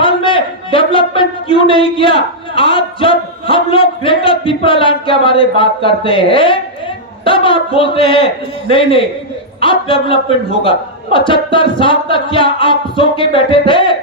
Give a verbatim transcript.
में डेवलपमेंट क्यों नहीं किया? आज जब हम लोग ग्रेटर पिपरालैंड के बारे में बात करते हैं तब आप बोलते हैं नहीं नहीं अब डेवलपमेंट होगा। पचहत्तर साल तक क्या आप सो के बैठे थे?